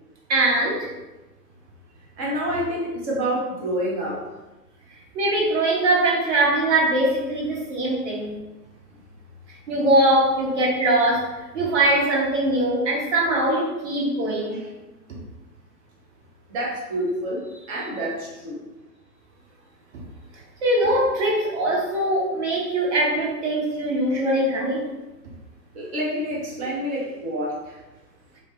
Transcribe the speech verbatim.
And And now I think it's about growing up. maybe growing up and traveling are basically the same thing. You walk, you get lost, you find something new, and somehow you keep going. That's beautiful and that's true. So, you know, trips also make you admit things you usually hide. Like, can you explain me like what?